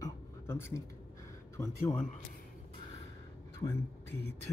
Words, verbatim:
Oh, don't sneak. twenty-one, twenty-two.